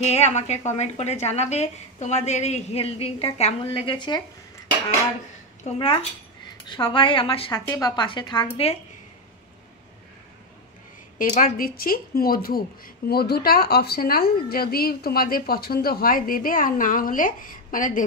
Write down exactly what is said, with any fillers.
খেয়ে আমাকে কমেন্ট করে জানাবে তোমাদের এই হেলথ ড্রিঙ্কটা কেমন লেগেছে। আর তোমরা সবাই আমার সাথে বা পাশে থাকবে। এবার দিচ্ছি মধু। মধুটা অপশনাল, যদি তোমাদের পছন্দ হয় দেবে, আর না হলে মানে দেবে।